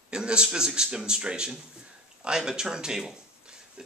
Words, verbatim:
In this physics demonstration, I have a turntable. The